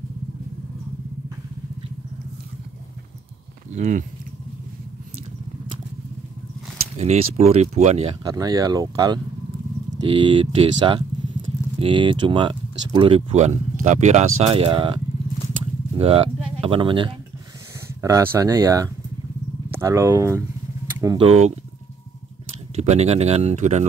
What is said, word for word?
Hmm. Ini sepuluh ribuan ya, karena ya lokal di desa ini cuma sepuluh ribuan, tapi rasa ya enggak apa namanya, rasanya ya kalau untuk dibandingkan dengan durian